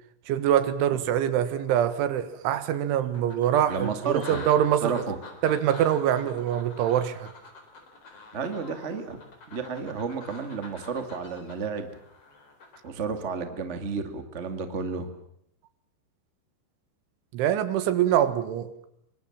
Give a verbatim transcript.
شوف دلوقتي الدوري السعودي بقى فين، بقى فرق احسن مننا بمراحل لما خالص. صرفوا الدوري المصري صرفوا ثابت مكانه وبيعمل- ما بيتطورش حتى. ايوه دي حقيقة، دي حقيقة. هم كمان لما صرفوا على الملاعب وصرفوا على الجماهير والكلام ده كله. ده هنا في مصر بيمنعوا الجمهور.